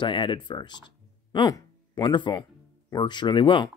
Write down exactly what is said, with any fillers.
I added first. Oh, wonderful. Works really well.